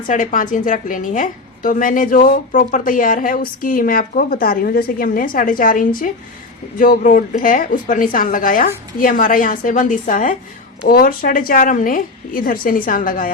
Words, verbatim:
साढ़े पाँच इंच रख लेनी है। तो मैंने जो प्रॉपर तैयार है उसकी मैं आपको बता रही हूँ। जैसे कि हमने साढ़े चार इंच जो ब्रॉड है उस पर निशान लगाया, ये हमारा यहाँ से बंद हिस्सा है, और साढ़े चार हमने इधर से निशान लगाया।